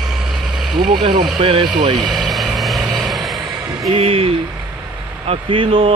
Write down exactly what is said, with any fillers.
Hubo que romper eso ahí. Y aquí no